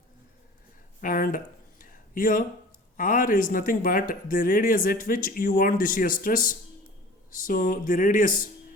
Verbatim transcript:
And here r is nothing but the radius at which you want the shear stress. So the radius